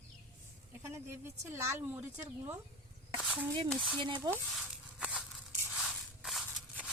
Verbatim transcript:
এখানে দিয়ে দিচ্ছি লাল মরিচের গুঁড়ো, একসঙ্গে মিশিয়ে নেব।